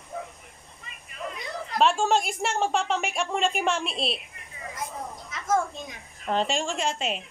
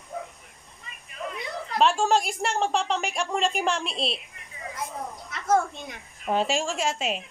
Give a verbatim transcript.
Bago mag-snack, magpapa-makeup muna kay Mami eh. Ano? Ako, okay na. Ah, tingin ko kay ate.